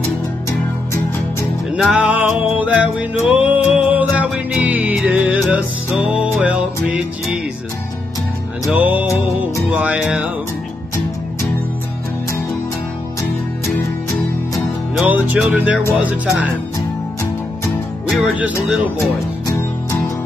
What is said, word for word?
And now that we know that we needed a soul, help me, Jesus, I know who I am. You know, the children, there was a time we were just little boys.